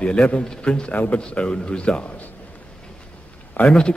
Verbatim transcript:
the eleventh Prince Albert's Own Hussars. I must